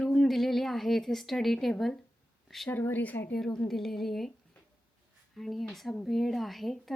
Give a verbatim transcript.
Room दिलेली आहे इथे, स्टडी टेबल शर्वरीसाठी रूम दिलेली आहे आणि असा बेड आहे. तर